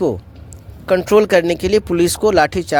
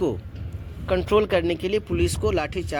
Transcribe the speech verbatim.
को कंट्रोल करने के लिए पुलिस को लाठीचार्ज